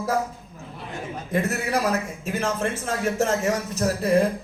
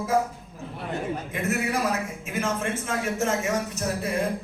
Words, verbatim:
ఎటు తిరిగినా మనకే. ఇవి నా ఫ్రెండ్స్ నాకు చెప్తే నాకు ఏమనిపించదంటే